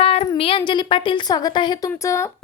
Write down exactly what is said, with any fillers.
नमस्कार, मी अंजली पाटील. स्वागत आहे तुमचं